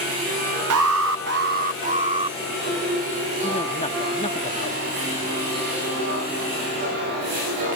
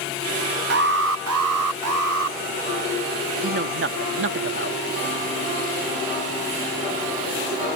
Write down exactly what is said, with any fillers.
Y no, no, no se tocaba.